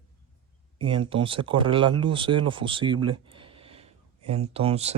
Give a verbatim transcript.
Y entonces correr las luces de los fusibles. Entonces